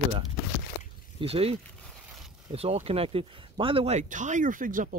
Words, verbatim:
Look at that. You see? It's all connected. By the way, tie your figs up a